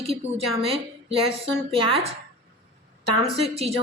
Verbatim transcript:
की पूजा में लहसुन प्याज तामसिक चीज़ों